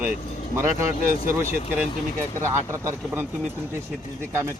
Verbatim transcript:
मराठवाड्यातल्या सर्व शेतकऱ्यांनी तुम्ही काय करा, अठरा तारखेपर्यंत तुम्ही तुमच्या शेतीची कामे